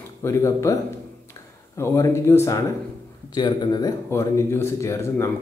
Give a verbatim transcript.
ഒരു cup orange ജ്യൂസാണ് ചേർക്കുന്നത്. ഓറഞ്ച് ജ്യൂസ് ചേർത്ത് നമുക്ക്